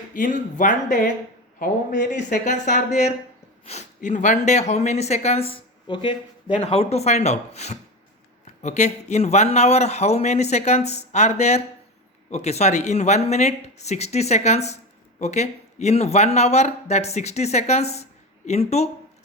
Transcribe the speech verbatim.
In one day, how many seconds are there? In one day, how many seconds? Okay, then how to find out? Okay, in one hour, how many seconds are there? Okay, sorry, in one minute, sixty seconds. Okay, in one hour, that's sixty seconds into